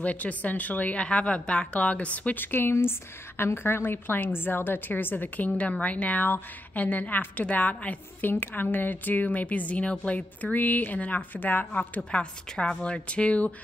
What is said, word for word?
which essentially I have a backlog of Switch games. I'm currently playing Zelda Tears of the Kingdom right now, and then after that I think I'm gonna do maybe Xenoblade three, and then after that Octopath Traveler two.